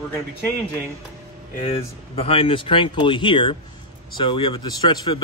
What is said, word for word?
What we're going to be changing is behind this crank pulley here. So we have the stretch fit